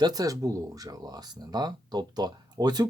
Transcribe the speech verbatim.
Де це ж було вже, власне, да? Тобто, оцю